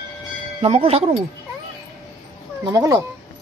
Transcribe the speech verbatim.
नम कल ठाकुर को नम कल